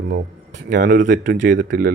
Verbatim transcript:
ഞാനൊരു തെറ്റും ചെയ്തിട്ടില്ലല്ലോ.